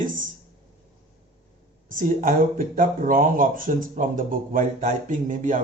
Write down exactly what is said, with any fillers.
See, I have picked up wrong options from the book while typing. Maybe I